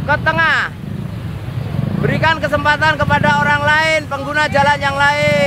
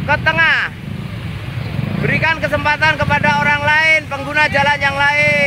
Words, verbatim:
ke tengah. Berikan kesempatan kepada orang lain, pengguna jalan yang lain.